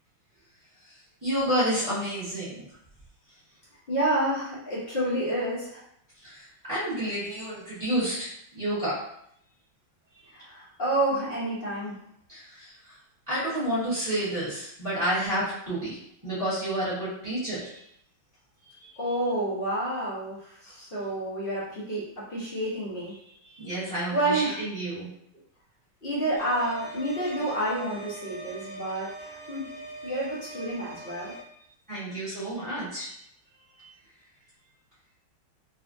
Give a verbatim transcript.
Yoga is amazing. Yeah, it truly is. I'm glad you introduced yoga. Oh, anytime. I don't want to say this, but I have to be because you are a good teacher. Oh, wow. So you're appreci- appreciating me. Yes, I'm Well, appreciating you. either uh, neither do I want to say this, but hmm, you're a good student as well. Thank you so much.